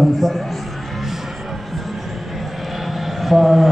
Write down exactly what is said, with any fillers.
Five.